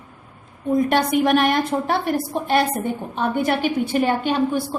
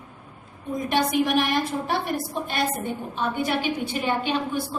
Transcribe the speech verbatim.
उल्टा सी बनाया छोटा, फिर इसको ऐसे देखो आगे जाके पीछे ले आके हमको इसको